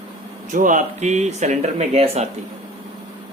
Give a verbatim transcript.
जो आपकी सिलेंडर में गैस आती है